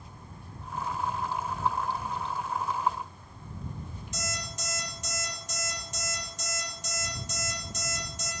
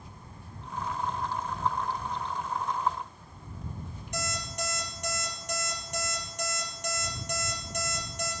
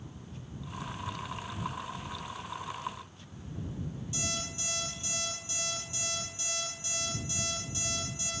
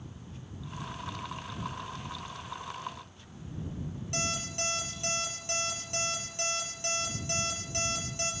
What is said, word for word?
(no speech)